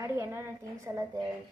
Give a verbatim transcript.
ಮಾಡಿ ಏನಾರ ಥಿಂಗ್ಸ್ ಎಲ್ಲ